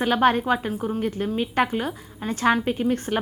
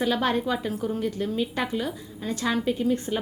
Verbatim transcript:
मिक्सरला बारीक वाटण करून घेतलं, मीठ टाकलं आणि छानपैकी मिक्सरला